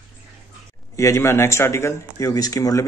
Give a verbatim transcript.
ये जी मेरा next article, ये होगी इसकी मॉडल